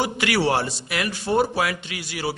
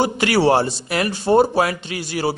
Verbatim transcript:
three walls and four point three zero